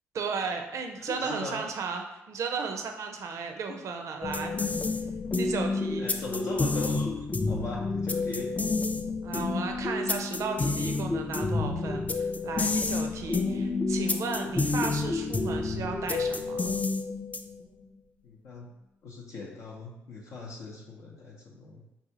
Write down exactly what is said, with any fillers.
对，哎，你真的很擅长，你真的很擅长，哎，六分了，来，第九题，哎，怎么这么多？好吧，第九题。来，我们来看一下十道题一共能拿多少分。来，第九题，请问理发师出门需要带什么？理发不是剪刀吗？理发师出门带什么？